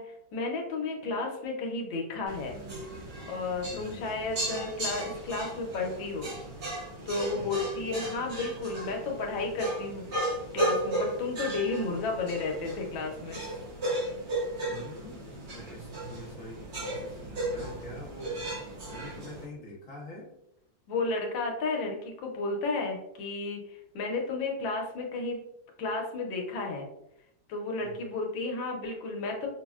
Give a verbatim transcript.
मैंने तुम्हें क्लास में कहीं देखा है। अ, तुम शायद क्लास इस क्लास में पढ़ती हो। तो वो बोलती है, हाँ बिल्कुल, मैं तो पढ़ाई करती हूँ क्लास में, बट तुम तो डेली मुर्गा बने रहते थे क्लास में। देखा है। वो लड़का आता है, लड़की को बोलता है कि मैंने तुम्हें क्लास में कहीं क्लास में देखा है। तो वो लड़की बोलती है, हाँ बिल्कुल, मैं तो